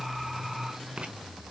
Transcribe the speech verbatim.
(no speech)